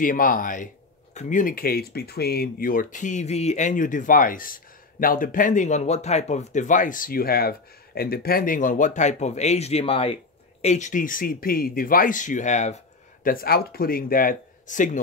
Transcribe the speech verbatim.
H D M I communicates between your T V and your device. Now, depending on what type of device you have, and depending on what type of H D M I H D C P device you have that's outputting that signal